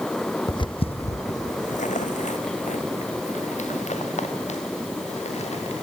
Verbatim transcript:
(no speech)